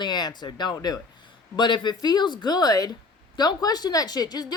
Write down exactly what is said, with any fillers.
the answer. Don't do it. But if it feels good, don't question that shit. Just do